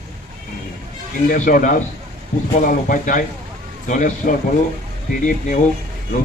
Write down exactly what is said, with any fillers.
ইন্দ্রেশ্বৰ দাস, পুষ্পলাল উপাধ্যায়, ধনেশ্বৰ বড়ো, দিলীপ নেওগ,